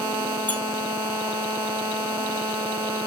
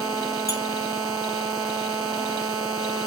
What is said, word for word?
(no speech)